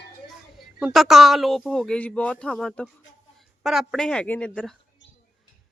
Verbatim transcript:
ਹੁਣ ਤਾਂ ਕਾਂ ਲੋਪ ਹੋ ਗਏ ਜੀ ਬਹੁਤ ਥਾਵਾਂ ਤੋਂ, ਪਰ ਆਪਣੇ ਹੈਗੇ ਨੇ ਇੱਧਰ।